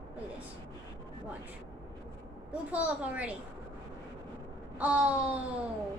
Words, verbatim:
Look at this. Watch. We'll pull up already. Oh.